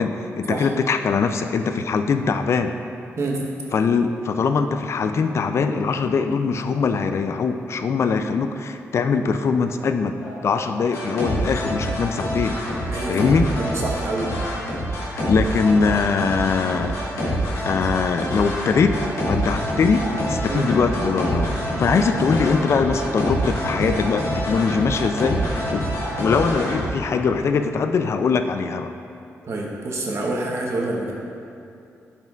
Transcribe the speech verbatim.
أنت كده بتضحك على نفسك، أنت في الحالتين تعبان. إمم. فال فطالما أنت في الحالتين تعبان، العشر دقايق دول مش هم اللي هيريحوك، مش هم اللي هيخلّوك تعمل performance أجمد، ده عشر دقايق في الأول وفي الآخر، مش هتنام ساعتين، فاهمني؟ صح أيوه. لكن آآ لو ابتديت فأنت هتبتدي تستفيد بالوقت ده برضه. فأنا عايزك تقول لي أنت بقى مثلًا تجربتك في حياتك بقى في التكنولوجي ماشية إزاي، ولو أنا لقيت في حاجة محتاجة تتعدل هاقول لك عليها بقى. طيب بُص، أنا أول حاجة عايز أقولها لك